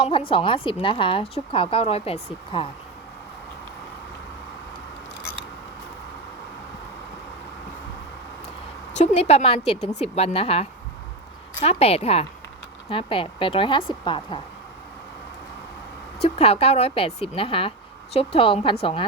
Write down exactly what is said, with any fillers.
สองพันสองร้อยห้าสิบนะคะชุบขาวเก้าร้อยแปดสิบค่ะชุบนี้ประมาณ เจ็ดถึงสิบ วันนะคะห้าสิบแปดค่ะห้าสิบแปด แปดร้อยห้าสิบบาทค่ะชุบขาวเก้าร้อยแปดสิบนะคะชุบทอง หนึ่งพันสองร้อยห้าสิบ